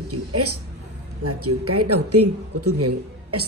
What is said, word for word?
Chữ S là chữ cái đầu tiên của thương hiệu S